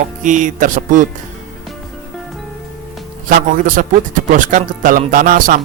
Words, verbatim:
koki tersebut. Sang koki tersebut dijebloskan ke dalam tanah sampai